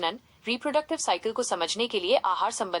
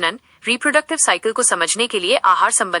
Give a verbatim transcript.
reproductive cycle को समझने के लिए आहार संबंधी